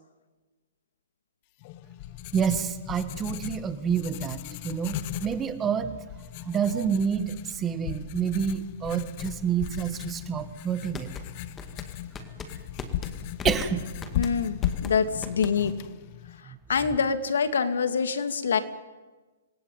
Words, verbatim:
Yes, I totally agree with that. You know, maybe Earth doesn't need saving. Maybe Earth just needs us to stop hurting it. Hmm, that's deep. And that's why conversations like